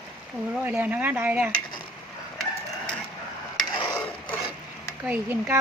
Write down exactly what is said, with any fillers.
โอ้โรยแล้วนะคะได้แล้วก็อีกกินข้าว